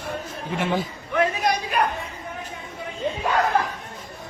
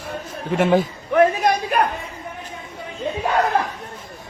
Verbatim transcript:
ikutan ভাই।